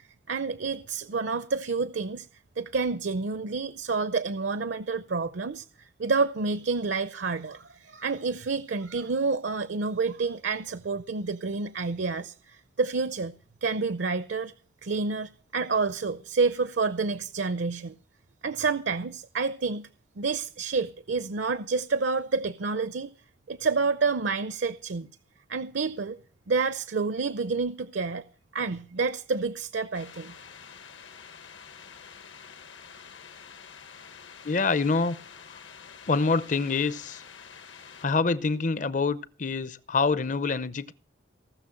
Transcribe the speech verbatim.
And it's one of the few things that can genuinely solve the environmental problems without making life harder. And if we continue uh, innovating and supporting the green ideas, the future can be brighter, cleaner, and also safer for the next generation. And sometimes I think this shift is not just about the technology, it's about a mindset change. And people, they are slowly beginning to care, and that's the big step, I think. Yeah, you know, one more thing is I have been thinking about is how renewable energy